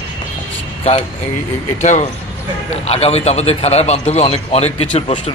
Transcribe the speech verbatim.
এটা আগামীতে আমাদের খেলার মাধ্যমে অনেক অনেক কিছুর প্রশ্ন